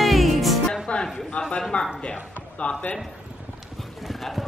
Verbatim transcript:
In front of you, up by the martingale. Soften.